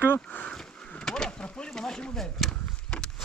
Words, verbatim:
Ora, tra poi, ma lasciamo dentro.